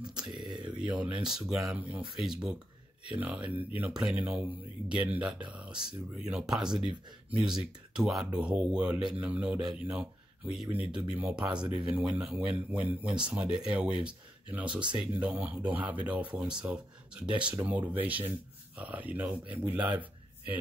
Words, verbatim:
you're on Instagram, you're on Facebook, you know, and, you know, planning on getting that, uh, you know, positive music throughout the whole world, letting them know that, you know, we, we need to be more positive, and when when when when some of the airwaves, you know, so Satan don't don't have it all for himself. So Dexter the Motivation, uh, you know, and we live